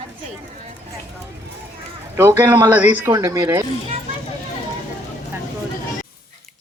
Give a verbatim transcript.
టోకెన్లు మళ్ళీ తీసుకోండి మీరే.